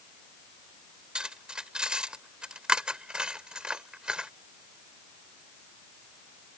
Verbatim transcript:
(no speech)